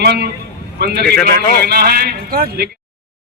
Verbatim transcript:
मंदिर के ग्राउंड लगना है।